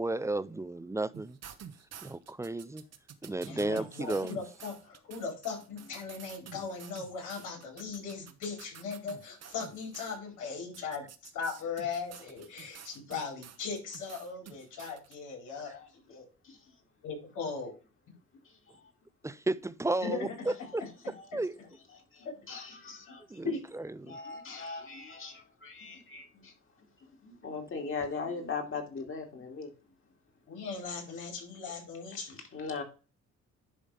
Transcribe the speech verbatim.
What else doing? Nothing. No crazy. And that damn keto. Who the fuck, who the fuck you telling ain't going nowhere? I'm about to leave this bitch, nigga. Fuck you talking about? He trying to stop her ass. And she probably kicked something and tried to get yeah, hit the pole. Hit the pole. It's crazy. I don't think, yeah, y'all about to be laughing at me. We ain't laughing at you, we laughing with you. No.